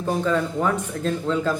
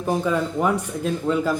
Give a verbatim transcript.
Conquer and once again welcome